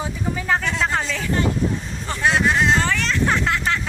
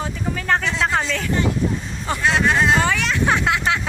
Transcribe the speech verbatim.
Tika, may nakita kami. Oh, oh yeah.